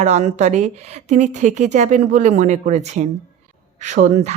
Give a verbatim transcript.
আর অন্তরে তিনি থেকে যাবেন বলে মনে করেছেন। সন্ধ্যা